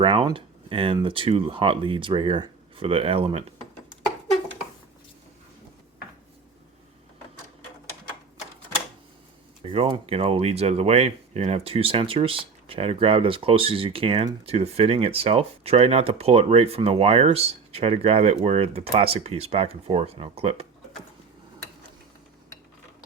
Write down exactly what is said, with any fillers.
ground and the two hot leads right here for the element. There you go, get all the leads out of the way. You're gonna have two sensors. Try to grab it as close as you can to the fitting itself. Try not to pull it right from the wires. Try to grab it where the plastic piece back and forth, and it'll clip.